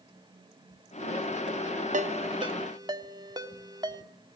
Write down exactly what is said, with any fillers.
(no speech)